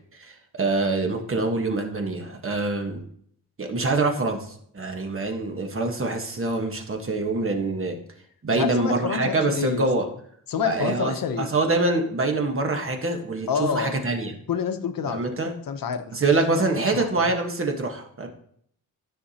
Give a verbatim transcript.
آه ممكن اول يوم المانيا. آه يعني مش عايز اروح فرنسا، يعني مع ان فرنسا بحس ان هو مش هتقعد فيها يوم، لان مش باينه عارف من سمعة بره فرنسا حاجه بس عشري بس. جوه. سمعة فرنسا آه، اصل عشري. هو دايما باينه من بره حاجه واللي تشوفه حاجه اه، تانية. كل الناس تقول كده على فاهم انت؟ فكرة بس انا مش عارف، بس بس يقول لك مش مثلا مش حتت معينه بس اللي تروحها، فاهم؟